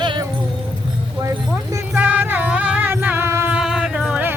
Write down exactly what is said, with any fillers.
वैकुंठीचा डोळे